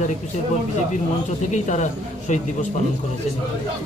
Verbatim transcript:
একুশের পর বিজেপির মঞ্চ থেকেই তারা শহীদ দিবস পালন করেছেন।